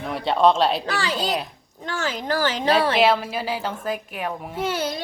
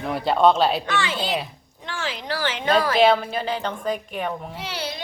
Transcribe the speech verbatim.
หนูจะออกแล้วไอติมแท้หน่อยหน่อยหน่อยแล้วแก้วมันอยู่ในต้องใส่แก้วมั้ง